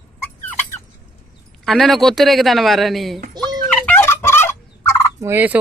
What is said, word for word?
அண்ணனை கொத்துறதுக்கு தானே வர நீ?